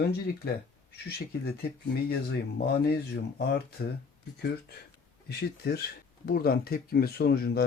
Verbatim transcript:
Öncelikle şu şekilde tepkimeyi yazayım. Manezyum artı kükürt eşittir. Buradan tepkime sonucunda